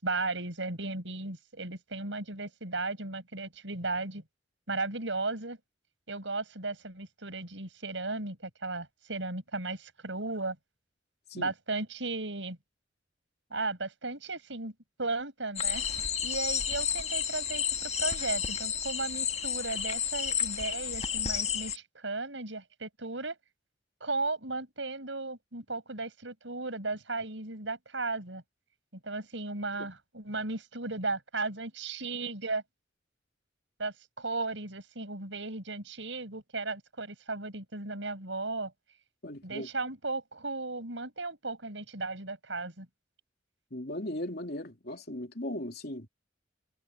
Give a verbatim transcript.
bares, Airbnbs, eles têm uma diversidade, uma criatividade maravilhosa. Eu gosto dessa mistura de cerâmica, aquela cerâmica mais crua, Sim. bastante, ah, bastante assim, planta, né? E aí eu tentei trazer isso para o projeto. Então ficou uma mistura dessa ideia assim mais mexicana de arquitetura com mantendo um pouco da estrutura, das raízes da casa. Então, assim, uma, uma mistura da casa antiga, das cores, assim, o verde antigo, que eram as cores favoritas da minha avó. Olha que louco. Deixar um pouco, manter um pouco a identidade da casa. Maneiro, maneiro. Nossa, muito bom, assim.